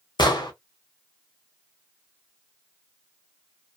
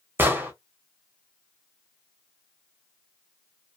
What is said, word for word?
(no speech)